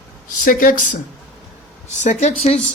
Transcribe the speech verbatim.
sec x. Sec x is